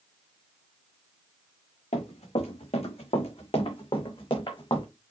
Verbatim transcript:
(no speech)